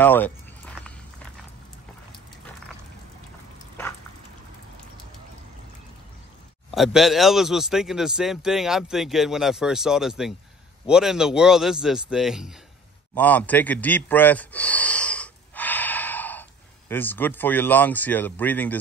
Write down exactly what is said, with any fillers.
Smell it. I bet Elvis was thinking the same thing I'm thinking when I first saw this thing. What in the world is this thing? Mom, take a deep breath. This is good for your lungs here, the breathing this.